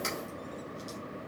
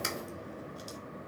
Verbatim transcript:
(no speech)